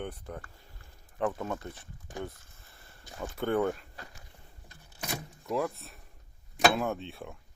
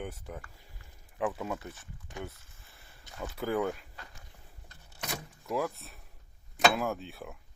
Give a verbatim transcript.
Ось так. Автоматично. Тобто відкрили клац і вона від'їхала.